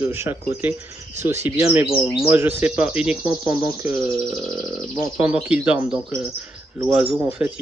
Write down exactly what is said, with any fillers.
de chaque côté, c'est aussi bien. Mais bon, moi je sépare uniquement pendant que, bon, pendant qu'ils dorment. Donc euh, l'oiseau en fait,